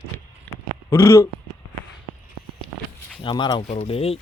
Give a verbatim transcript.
અમારા ઉપર ઉડે